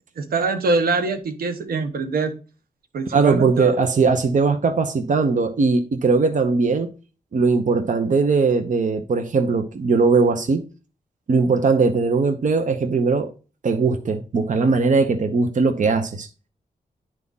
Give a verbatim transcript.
estar dentro del área que quieres emprender Claro, principalmente, porque ¿verdad? así, así te vas capacitando y, y creo que también lo importante de, de, por ejemplo, yo lo veo así, lo importante de tener un empleo es que primero te guste, buscar la manera de que te guste lo que haces.